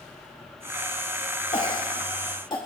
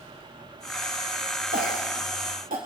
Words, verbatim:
(no speech)